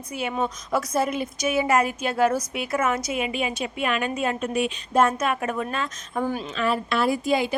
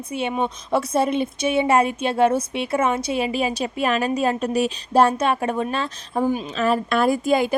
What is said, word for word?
ఏమో ఒకసారి లిఫ్ట్ చేయండి ఆదిత్య గారు, స్పీకర్ ఆన్ చేయండి అని చెప్పి ఆనంది అంటుంది. దాంతో అక్కడ ఉన్న ఆదిత్య అయితే